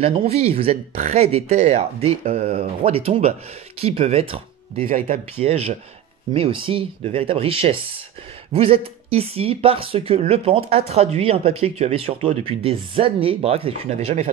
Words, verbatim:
la non-vie, vous êtes près des terres, des euh, rois des tombes, qui peuvent être des véritables pièges, mais aussi de véritables richesses. Vous êtes ici parce que Le Pente a traduit un papier que tu avais sur toi depuis des années, Brax, et que tu n'avais jamais fait